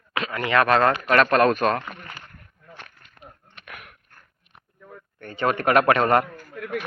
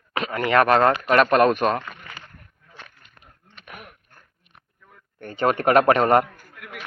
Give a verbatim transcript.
आणि ह्या भागात कडापा लावूचो हा. याच्यावरती कडापा ठेवणार.